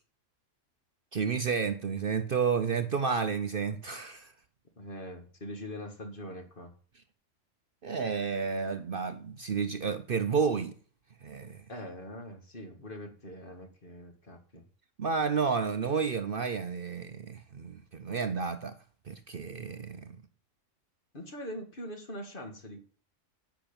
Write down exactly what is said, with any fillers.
Che mi sento, mi sento, mi sento male, mi sento. Eh, si decide una stagione qua. Eh, ma si dice, eh, per voi. Eh, Eh, eh, sì, pure per te, eh, non è che cappi. ma no, no, noi ormai eh, per noi è andata, perché Non ci avete più nessuna chance di...